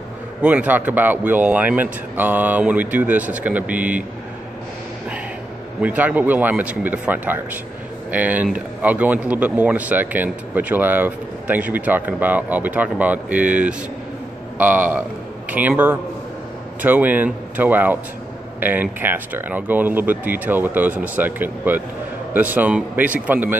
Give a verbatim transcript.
We're going to talk about wheel alignment. Uh, when we do this, it's going to be, when you talk about wheel alignment, it's going to be the front tires. And I'll go into a little bit more in a second, but you'll have things you'll be talking about. I'll be talking about is uh, camber, toe in, toe out, and caster. And I'll go into a little bit of detail with those in a second, but there's some basic fundamentals